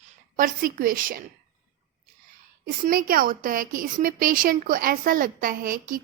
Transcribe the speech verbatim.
Persecution. इसमें क्या होता है कि इसमें पेशेंट को ऐसा लगता है कि